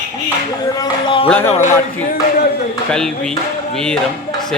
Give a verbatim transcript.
உலக வரலாற்றில் கல்வி, வீரம்,